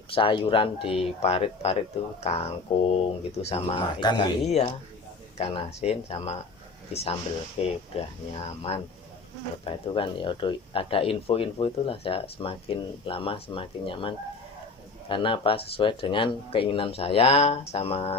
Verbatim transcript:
sayuran di parit-parit tuh, kangkung gitu sama makan ikan. Nih. Iya, ikan asin sama disambel ke udah nyaman. Lepas itu kan ya udah ada info-info itulah, saya semakin lama semakin nyaman karena apa, sesuai dengan keinginan saya sama